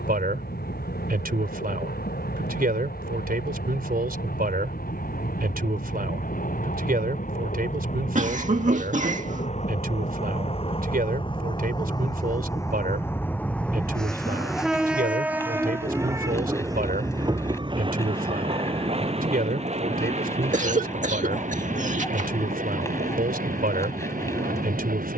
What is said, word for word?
butter, and two of flour. Put together four tablespoonfuls of butter and two of flour. Put together four tablespoonfuls of butter and two of flour. Put together four tablespoonfuls of butter and two of flour. Put together four tablespoonfuls of butter and two of flour. Put together four tablespoonfuls of butter and two of flour. Full of butter and two of flour.